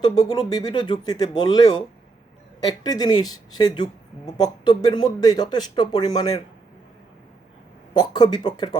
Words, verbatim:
বক্তব্যগুলো বিভিন্ন যুক্তিতে বললেও একটি জিনিস সেই বক্তব্যের মধ্যে যথেষ্ট পরিমাণের পক্ষ বিপক্ষের